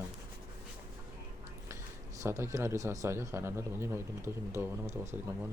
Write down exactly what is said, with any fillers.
Sata kira desa saja karena teman-teman itu itu itu nama tahu saya